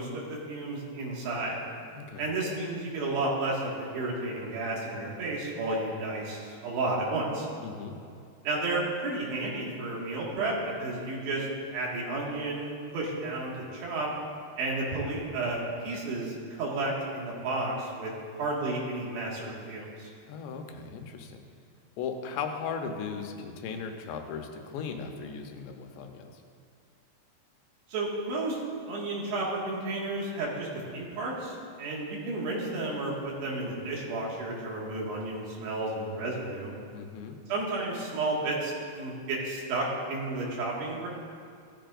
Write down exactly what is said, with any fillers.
with the fumes inside. Okay. And this means you get a lot less of the irritating gas in your face while you dice a lot at once. Mm-hmm. Now they're pretty handy for meal prep because you just add the onion, push down to chop, and the uh, pieces collect in the box with hardly any mess or fumes. Oh, okay, interesting. Well, how hard are those container choppers to clean after using them with onions? So most onion chopper containers have just a few parts, and you can rinse them or put them in the dishwasher to remove onion smells and residue. Mm-hmm. Sometimes small bits can get stuck in the chopping